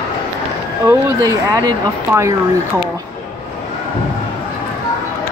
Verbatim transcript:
Oh, they added a fire recall.